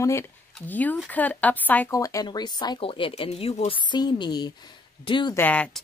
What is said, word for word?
it, you could upcycle and recycle it, and you will see me do that